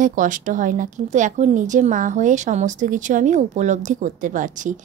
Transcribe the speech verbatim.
কষ্ট হয় না, কিন্তু এখন নিজে মা হয়ে সমস্ত কিছু আমি উপলব্ধি করতে পারছি।